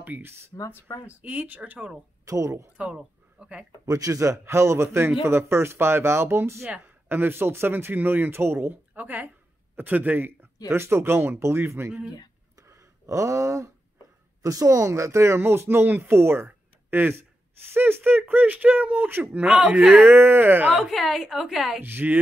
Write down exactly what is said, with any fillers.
piece. I'm not surprised. Each or total? Total. Total. Okay. Which is a hell of a thing yeah. for the first five albums. Yeah. And they've sold seventeen million total. Okay. To date. Yeah. They're still going, believe me. Mm-hmm. Yeah. Uh, the song that they are most known for is Sister Christian, Won't You? Okay. Yeah. Okay, okay. Yeah.